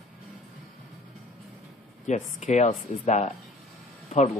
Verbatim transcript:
Yes, chaos is that puddle.